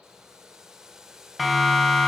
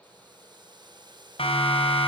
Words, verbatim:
(no speech)